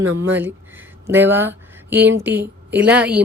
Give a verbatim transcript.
నమ్మాలి. దేవా ఏంటి ఇలా ఈ